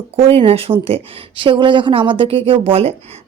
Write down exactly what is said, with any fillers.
করি না শুনতে, সেগুলো যখন আমাদেরকে কেউ বলে